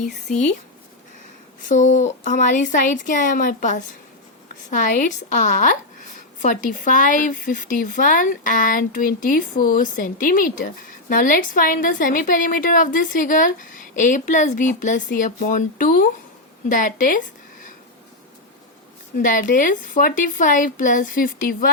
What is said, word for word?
सी। सो हमारी साइड्स क्या है हमारे पास? Sides are forty five, fifty one and twenty-four centimeter. Now let's find the semi perimeter of this figure. A plus B plus C upon two, that is that is forty-five plus fifty-one.